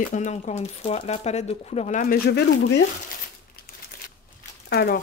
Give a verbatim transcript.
Et on a encore une fois la palette de couleurs là, mais je vais l'ouvrir. Alors,